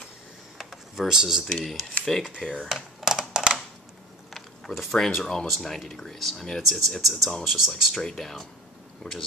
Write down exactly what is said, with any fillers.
versus the fake pair where the frames are almost ninety degrees. I mean, it's it's it's it's almost just like straight down, which is